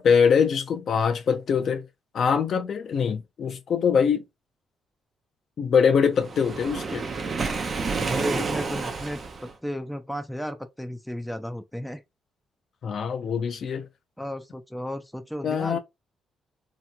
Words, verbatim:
पेड़ है जिसको पांच पत्ते होते हैं। आम का पेड़ नहीं, उसको तो भाई बड़े बड़े पत्ते होते हैं उसके। अरे उसमें तो इतने पत्ते, उसमें पांच हजार पत्ते भी से भी ज्यादा होते हैं। हाँ वो भी चाहिए। और सोचो और सोचो क्या? दिमाग